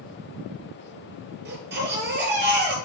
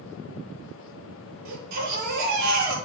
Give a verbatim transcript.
(no speech)